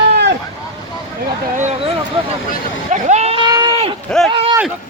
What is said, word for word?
Hey!